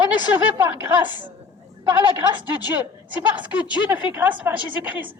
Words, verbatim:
On est sauvé par grâce, par la grâce de Dieu. C'est parce que Dieu nous fait grâce par Jésus-Christ.